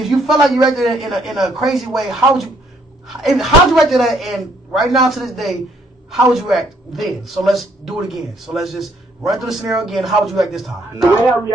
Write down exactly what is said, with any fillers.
If you feel like you acted in a, in a crazy way, how would you, how would you act in that? And right now to this day, how would you act then? So let's do it again. So let's just run through the scenario again. How would you act this time? No.